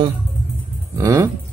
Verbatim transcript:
Hmm?